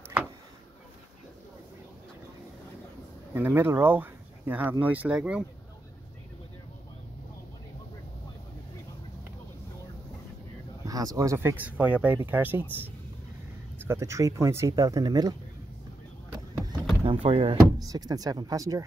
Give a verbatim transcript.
In the middle row you have nice leg room. It has Isofix for your baby car seats. It's got the three point seat belt in the middle. And for your sixth and seventh passenger,